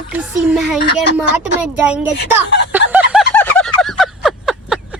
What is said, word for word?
किसी महंगे मार्ट में जाएंगे तो